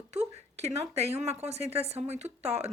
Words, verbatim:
que não tem uma concentração muito to